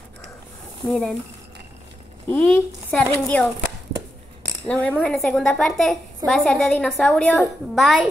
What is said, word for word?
Miren. Y se rindió. Nos vemos en la segunda parte. Segunda. Va a ser de dinosaurios. Sí. Bye.